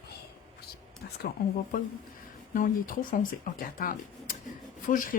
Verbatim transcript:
Parce qu'on voit pas... Non, il est trop foncé. OK, attendez. Faut que je